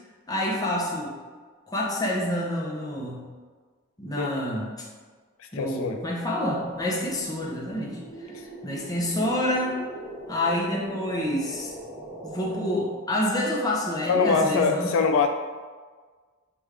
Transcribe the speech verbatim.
Aí faço quatro séries na, no, na, extensora. Como é que fala? Na extensora, exatamente. Na extensora, aí depois vou por... Às vezes eu faço L, às vezes não. Você não bota